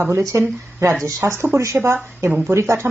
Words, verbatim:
বলেছেন রাজ্যের স্বাস্থ্য পরিষেবা এবং পরিকাঠামো